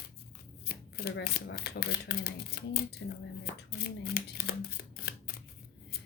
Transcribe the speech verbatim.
for the rest of October twenty nineteen to November twenty nineteen.